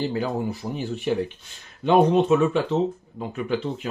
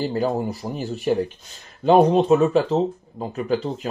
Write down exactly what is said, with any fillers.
mais là on nous fournit les outils avec. Là on vous montre le plateau, donc le plateau qui